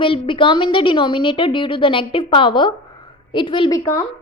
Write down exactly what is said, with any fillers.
will become in the denominator due to the negative power. It will become